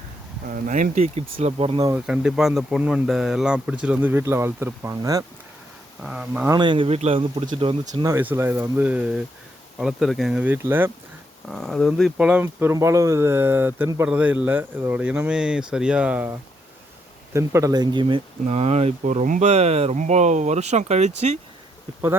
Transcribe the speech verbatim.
Ninety கிட்ஸில் பிறந்தவங்க கண்டிப்பாக இந்த பொன் வண்டை எல்லாம் பிடிச்சிட்டு வந்து வீட்டில் வளர்த்துருப்பாங்க. நானும் எங்கள் வீட்டில் வந்து பிடிச்சிட்டு வந்து சின்ன வயசில் இதை வந்து வளர்த்துருக்கேன் எங்கள் வீட்டில். அது வந்து இப்போலாம் பெரும்பாலும் இதை தென்படுறதே இல்லை, இதோட இனமே சரியாக தென்படலை எங்கேயுமே. நான் இப்போது ரொம்ப ரொம்ப வருஷம் கழித்து இப்போ தான்